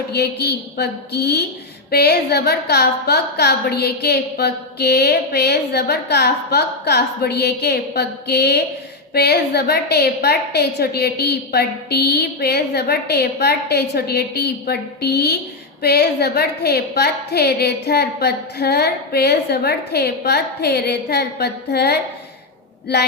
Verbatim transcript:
छोटिए की, पक्की पे जबर काफ पक काफ बड़िए के, पक्के पे जबर काफ पक काफ बड़िए के, पक्के पे जबर टे पट टे छोटिए टी, पट्टी पे जबर टे पट टे छोटिए टी, पट्टी पे जबर थे पत थे रे थर, पत्थर पे जबर थे पत थे रे थर, पत्थर।